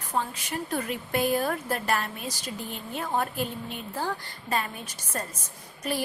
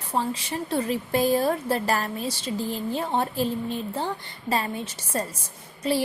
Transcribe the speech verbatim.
function to repair the damaged D N A or eliminate the damaged cells.